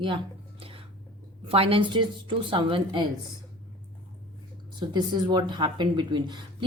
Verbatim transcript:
Yeah, financed it to someone else. So this is what happened between. Please